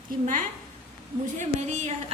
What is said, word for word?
कि मैं मुझे मेरी